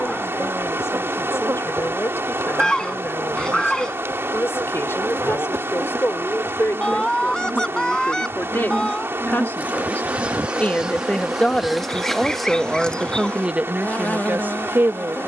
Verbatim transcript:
Passengers, and if they have daughters, these also are the company to entertain the guests' table